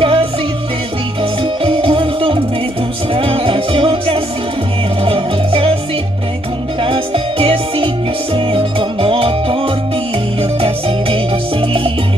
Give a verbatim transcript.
Casi te digo cuánto me gustas, yo casi quiero, casi preguntas que si yo siento amor por ti, yo casi digo sí.